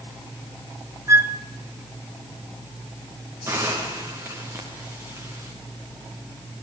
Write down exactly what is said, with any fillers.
(no speech)